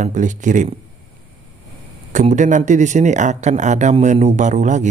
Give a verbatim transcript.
dan pilih kirim. Kemudian nanti di sini akan ada menu baru lagi.